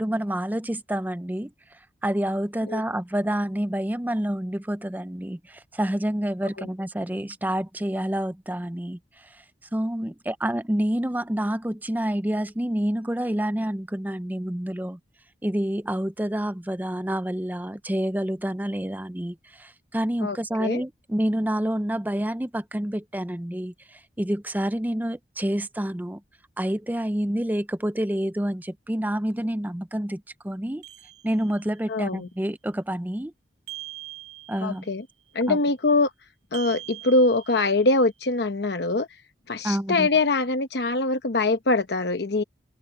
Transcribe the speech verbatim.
ఇప్పుడు మనం ఆలోచిస్తామండి. అది అవుతదా? హ్మ్. అవ్వదా? అనే భయం మనలో ఉండిపోతదండి. సహజంగా అవును. ఎవరికైనా సరే స్టార్ట్ చేయాలా? వద్దా? అని. సో, ఎ ఆహ్, నేను మ నాకొచ్చిన ఐడియాస్‌ని నేను కూడా ఇలానే అనుకున్నా అండి ముందులో. ఇది అవుతదా? అవ్వదా? నా వల్ల చేయగలుగుతానా? లేదా? అని. కానీ ఓకే. ఒక్కసారి నేను నాలో ఉన్న భయాన్ని పక్కన పెట్టానండి. ఇది ఒకసారి నేను చేస్తాను. అయితే అయింది, లేకపోతే లేదు అని చెప్పి నా మీద నేను నమ్మకం తెచ్చుకొని నేను ఆ! మొదలుపెట్టానండి ఒక పని. ఆ! ఓకే. అంటే అవును. మీకు ఆహ్, ఇప్పుడు ఒక ఐడియా వచ్చిందన్నారు. ఫస్ట్ అవును. ఐడియా రాగానే చాలా వరకు భయపడతారు. ఇది